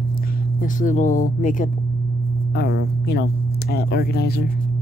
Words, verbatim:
this little makeup, or, you know, uh, organizer.